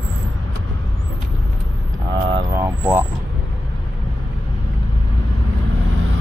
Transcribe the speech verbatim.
Ayan po.